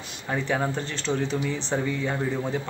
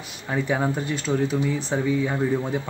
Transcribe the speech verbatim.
आणि त्यानंतरची स्टोरी तुम्ही सर्व ह्या व्हिडिओमध्ये